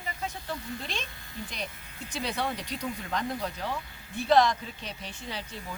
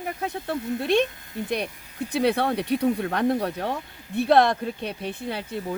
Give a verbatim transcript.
생각하셨던 분들이 이제 그쯤에서 이제 뒤통수를 맞는 거죠. 네가 그렇게 배신할지 몰